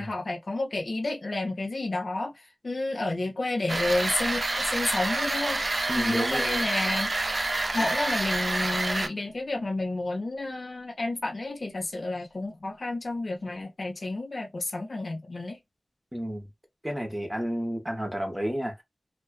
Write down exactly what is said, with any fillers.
họ phải có một cái ý định làm cái gì đó, ừm, ở dưới quê để rồi sinh sinh sống thôi, đúng không? Ừm, Ừm, đúng cho rồi. nên là mỗi lần mà mình nghĩ đến cái việc mà mình muốn, ơ, an phận ấy, thì thật sự là cũng khó khăn trong việc mà tài chính và cuộc sống hàng ngày của mình ấy. Ừm, cái này thì anh anh hoàn toàn đồng ý nha.